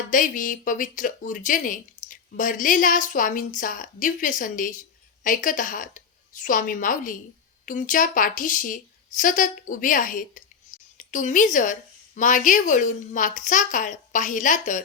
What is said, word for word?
दैवी पवित्र ऊर्जेने भरलेला स्वामींचा दिव्य संदेश ऐकत आहात. स्वामी माऊली तुमच्या पाठीशी सतत उभे आहेत. तुम्ही जर मागे वळून मागचा काळ पाहिला तर